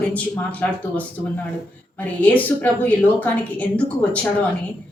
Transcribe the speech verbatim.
గురించి మాట్లాడుతూ వస్తూ ఉన్నాడు. మరి యేసు ప్రభు ఈ లోకానికి ఎందుకు వచ్చాడో అని